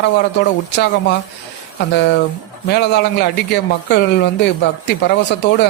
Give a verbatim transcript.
ஆரவாரத்தோட உற்சாகமாக அந்த மேலதாளங்களை அடிக்க மக்கள் வந்து பக்தி பரவசத்தோடு